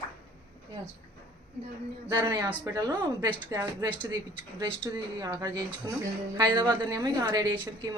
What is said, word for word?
ధరణి హాస్పిటల్లో breast breast తీపించు breast అక్కడ చేయించుకున్నాం. హైదరాబాద్లోనేమో ఇక రేడియేషన్కి